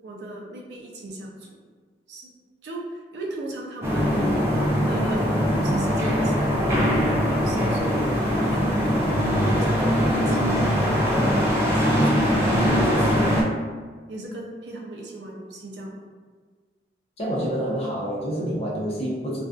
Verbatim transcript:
我的妹妹一起相处，是就因为通常他们呃其实真的是不是说也是跟陪他们一起玩游戏这样。这样我觉得很好诶，就是你玩游戏不止